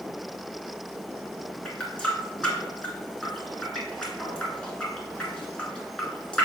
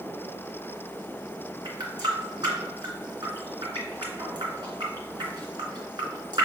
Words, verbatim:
(no speech)